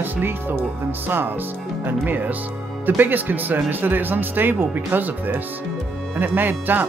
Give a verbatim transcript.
less lethal than SARS and MERS. The biggest concern is that it is unstable because of this, and it may adapt